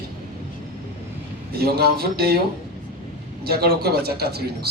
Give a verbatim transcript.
eyo nga nvuddeyo njagala okwebaza Catherine